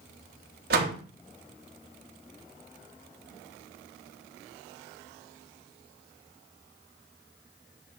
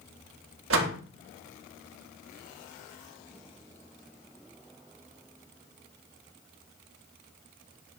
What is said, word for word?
(no speech)